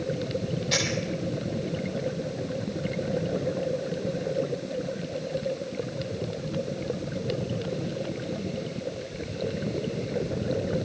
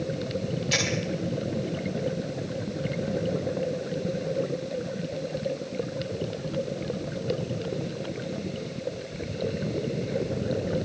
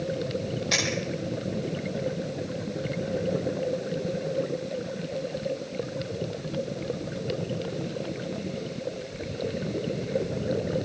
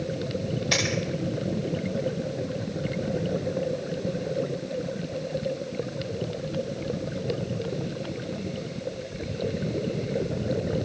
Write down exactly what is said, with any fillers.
(no speech)